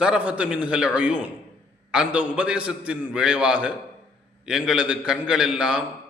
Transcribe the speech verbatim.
தரஃபத் மின்ஹல் உயூன், அந்த உபதேசத்தின் விளைவாக எங்களது கண்களெல்லாம்